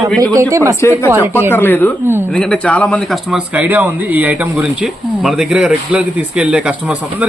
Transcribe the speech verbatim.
వీటి గురించి ప్రత్యేకంగా చెప్పక్కర్లేదు, ఎందుకంటే చాలా మంది కస్టమర్స్ కి ఐడియా ఉంది ఈ ఐటమ్ గురించి. మన దగ్గర రెగ్యులర్ గా తీసుకెళ్లే కస్టమర్స్ అందరికీ